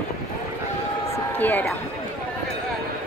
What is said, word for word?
siquiera.